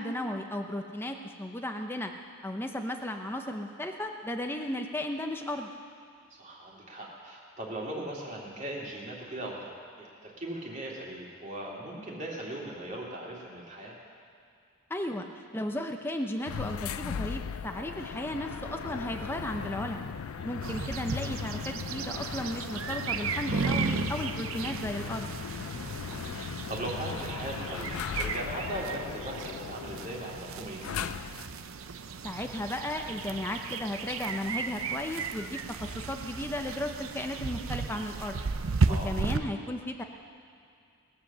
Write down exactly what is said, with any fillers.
نووي أو بروتينات مش موجودة عندنا أو نسب مثلًا عناصر مختلفة، ده دليل إن الكائن ده مش أرضي. صح عندِك حق. طب لو لقوا مثلًا كائن جيناته كده أو ت يعني تركيبه الكيميائي غريب، هو ممكن ده يخلّيهم يغيّروا تعريفهم للحياة؟ أيوه، لو ظهر كائن جيناته أو تركيبه غريب، تعريف الحياة نفسه أصلًا هيتغير عند العلماء. ممكن كده نلاقي تعريفات جديدة أصلًا مش مرتبطة بالحمض النووي أو البروتينات زي الأرض. طب لو حالة الحياة اتغيّرت، الجامعات بقى والمخلوقات هتتعامل إزاي مع المفهوم الجديد؟ ساعتها بقى الجامعات كده هتراجع مناهجها كويس وتضيف تخصصات جديدة لدراسة الكائنات المختلفة عن الأرض، آه. وكمان هيكون في